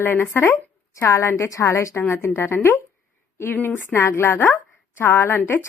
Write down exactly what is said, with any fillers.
అయినా సరే చాలా అంటే చాలా ఇష్టంగా తింటారండి. ఈవినింగ్ స్నాక్ లాగా చాలా అంటే